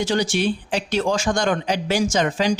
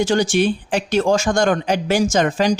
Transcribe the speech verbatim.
চলেছি একটি অসাধারণ অ্যাডভেঞ্চার ফ্যান্টাসি